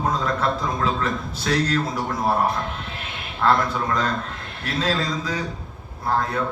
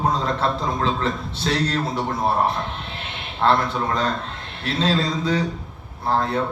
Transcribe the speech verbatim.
பண்ணுகிற கர்த்தர் உங்களுக்குள்ள செய்கையை உண்டு பண்ணுவாராக. ஆமென் சொல்லுங்களேன். இன்னையிலிருந்து நான்